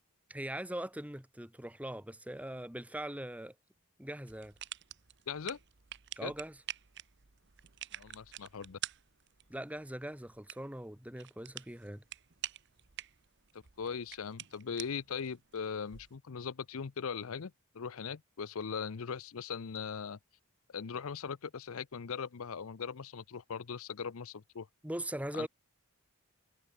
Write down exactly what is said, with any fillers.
هي عايزة وقت انك ت- تروح لها، بس هي بالفعل جاهزة يعني. جاهزه اه بجد؟ جاهزة. أنا اول مره اسمع الحوار ده. لا جاهزة جاهزة خلصانة والدنيا كويسة فيها يعني. طب كويس يا عم. طب ايه طيب، آه، مش ممكن نظبط يوم كده ولا حاجه نروح هناك بس، ولا نروح مثلا آه، نروح مثلا راس الحكمه نجرب بها، او نجرب مرسى مطروح برضه، لسه جرب مرسى مطروح. بص انا عايز اقول